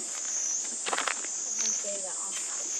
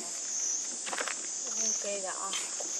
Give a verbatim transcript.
cây đã